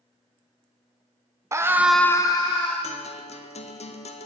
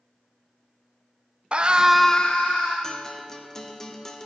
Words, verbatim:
Ah!